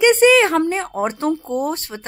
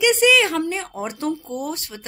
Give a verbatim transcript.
कैसे हमने औरतों को स्वतंत्र